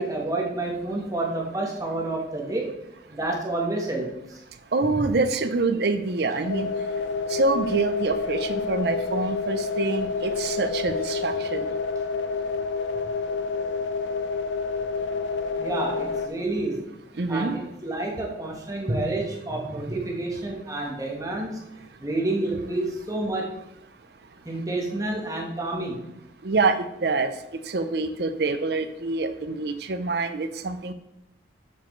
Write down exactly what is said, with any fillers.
avoid my phone for the first hour of the day. That's always helps. Oh, that's a good idea. I mean, so guilty of reaching for my phone first thing. It's such a distraction. Yeah, it's really is. And Mm-hmm. it's like a constant barrage of notification and demands. Reading feels so much intentional and calming. Yeah, it does. It's a way to deliberately engage your mind with something